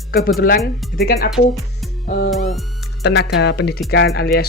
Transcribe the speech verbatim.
kebetulan jadi kan aku uh, tenaga pendidikan alias